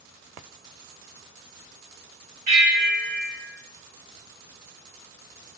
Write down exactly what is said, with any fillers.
(no speech)